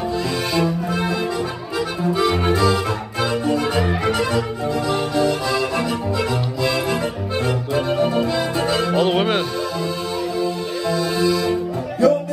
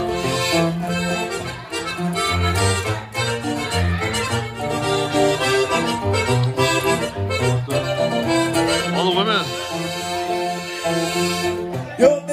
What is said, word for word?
All the women.